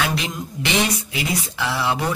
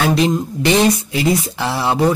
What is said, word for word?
and in days it is uh, about